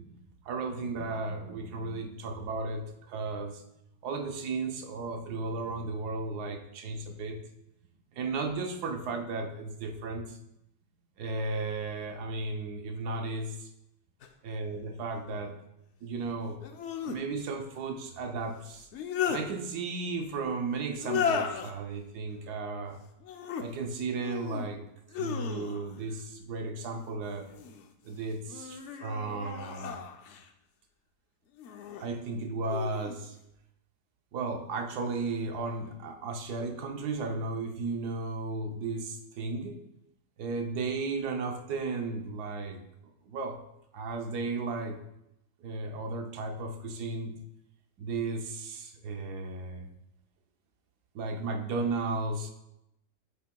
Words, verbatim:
I don't think that we can really talk about it because all of the scenes all through all around the world like changed a bit, and not just for the fact that it's different. Uh, I mean, if not, is uh, the fact that you know maybe some foods adapts. I can see from many examples. I think uh, I can see them like through this great example that that it's from. I think it was well actually on uh, Asiatic countries. I don't know if you know this thing. Uh, they don't often like well as they like uh, other type of cuisine. This uh, like McDonald's